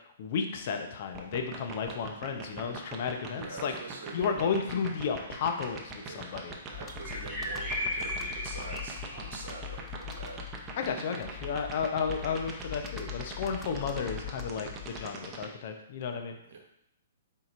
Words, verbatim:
weeks at a time, and they become lifelong friends, you know, it's traumatic events. Like, you are going through the apocalypse with somebody. I got you, I got you. I, I, I'll, I'll go for that too. But a scornful mother is kind of like the John Wick archetype, you know what I mean?